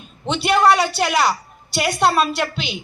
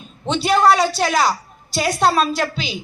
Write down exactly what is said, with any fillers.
ఉద్యోగాలు వచ్చేలా చేస్తామని చెప్పి